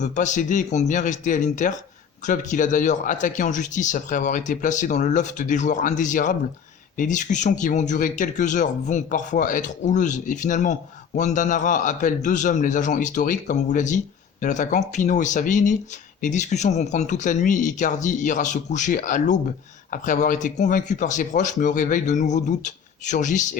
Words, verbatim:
ne veut pas céder et compte bien rester à l'Inter, club qu'il a d'ailleurs attaqué en justice après avoir été placé dans le loft des joueurs indésirables. Les discussions qui vont durer quelques heures vont parfois être houleuses et finalement Wanda Nara appelle deux hommes, les agents historiques, comme on vous l'a dit, de l'attaquant, Pino et Savini. Les discussions vont prendre toute la nuit, Icardi ira se coucher à l'aube après avoir été convaincu par ses proches, mais au réveil de nouveaux doutes surgissent et